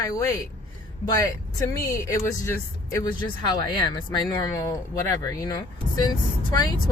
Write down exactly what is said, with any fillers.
my weight. But to me, it was just, it was just how I am. It's my normal whatever, you know? Since twenty twenty,